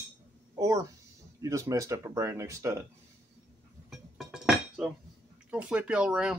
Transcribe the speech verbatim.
or you just messed up a brand new stud. So go flip y'all around,